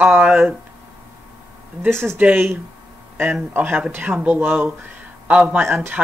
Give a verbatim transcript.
uh, this is day, and I'll have it down below, of my untitled